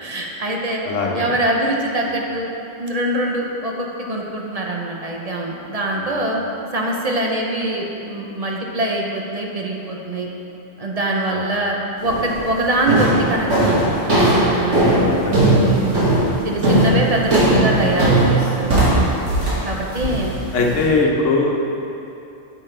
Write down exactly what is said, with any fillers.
అయితే అలాగా. ఎవరి అభిరుచి తగ్గట్టు రెండు, రెండు ఒక్కొక్కటి కొనుక్కుంటున్నారనమాట. అయితే అవును. దాంతో సమస్యలనేవి హ్మ్, మల్టిప్లై అయిపోతున్నాయి, పెరిగిపోతున్నాయి. దానివల్ల ఒక ఒకదానికొకటి కనుక చిన్న చిన్నవే పెద్ద పెద్దగా తయారవుతున్నాయి. కాబట్టి అయితే ఇప్పుడు